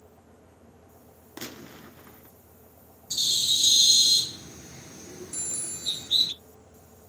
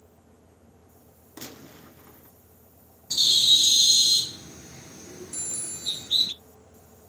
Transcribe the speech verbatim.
(no speech)